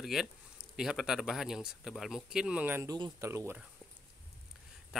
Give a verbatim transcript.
Target, lihat peta bahan yang setebal mungkin mengandung telur.